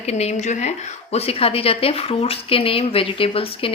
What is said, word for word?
के नेम जो है वो सिखा दी जाते हैं, फ्रूट्स के नेम, वेजिटेबल्स के